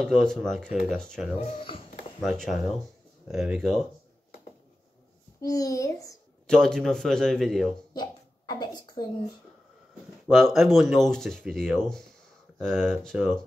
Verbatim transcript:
Go to my Kurgas channel, my channel, there we go. Yes. Do you want to do my first ever video? Yeah, I bet it's cringe. Well, everyone knows this video, uh, so